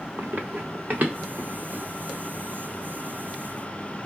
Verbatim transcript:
(no speech)